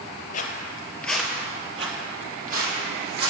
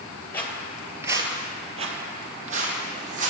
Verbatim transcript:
(no speech)